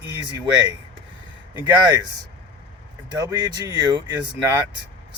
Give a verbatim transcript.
easy way. And guys, W G U is not